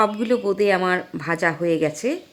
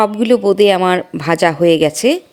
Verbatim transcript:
সবগুলো বোঁদে আমার ভাজা হয়ে গেছে।